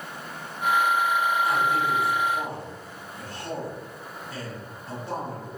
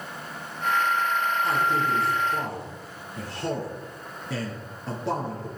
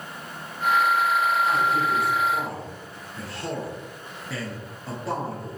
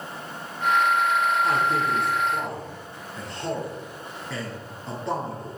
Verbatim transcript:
I think it is horrible and horrible and abominable